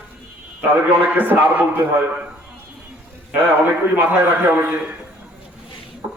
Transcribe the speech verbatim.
তাদেরকে অনেককে স্যার বলতে হয়, হ্যাঁ অনেকেই মাথায় রাখে অনেকে।